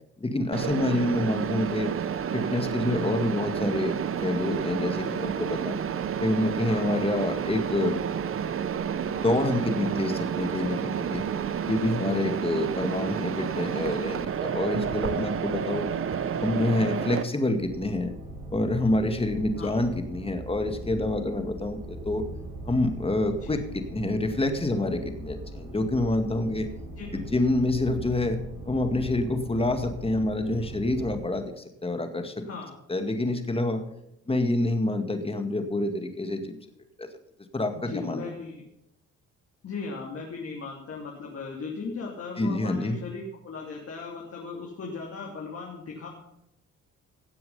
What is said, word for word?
लेकिन असल मायने में मैं मानता हूँ कि फ़िटनेस के जो है और भी बहुत सारे पहलू होते हैं, जैसे कि मैं आपको बताऊँ, कहीं न कहीं हमारा एक दौड़ हम कितनी तेज़ चलते हैं कहीं न कहीं देखिए, ये भी हमारा एक परमाणु है फ़िट अ, रहने का। और इसके अलावा मैं आपको बताऊँ, हम जो हैं फ्लेक्सिबल कितने हैं और हमारे शरीर में हाँ, जान कितनी है। और इसके अलावा अगर मैं बताऊँ कि तो हम अ, क्विक कितने हैं, रिफ्लेक्सेस हमारे कितने अच्छे हैं, जो कि मैं मानता हूँ जी, कि जिम में सिर्फ़ जो है हम अपने शरीर को फुला सकते हैं, हमारा जो है शरीर थोड़ा बड़ा दिख सकता है और आकर्षक दिख हाँ। सकता है। लेकिन इसके अलावा मैं ये नहीं मानता कि हम जो है पूरे तरीके से जिम से फिट रह सकते हैं। तो इस पर आपका क्या मानना मैं है? भी जी हाँ, मैं भी नहीं मानता मतलब अ, जो जिम जाता है जी, वो जी। हाँ जी। अपने शरीर को फुला देता है मतलब उसको ज़्यादा बलवान दिखा